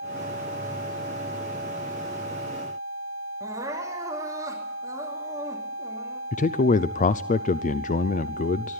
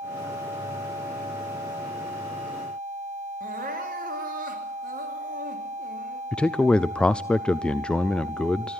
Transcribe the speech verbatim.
You take away the prospect of the enjoyment of goods,